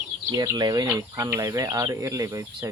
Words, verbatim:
एरलायबाय नै फानलायबाय आरो एरलायबाय फिसा